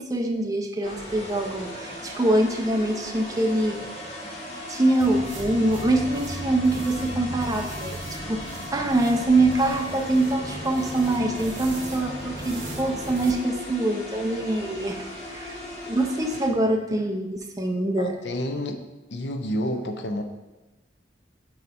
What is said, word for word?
Hoje em dia as crianças que jogam, tipo, antigamente tinha aquele, tinha o Uno, mas não tinha muito você comparado, tipo, ah, essa minha carta tem tantos pontos a mais, tem tantos pontos a mais que a sua, então não sei se agora tem isso ainda. Tem Yu-Gi-Oh! Pokémon.